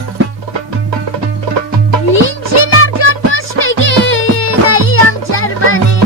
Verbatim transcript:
(no speech)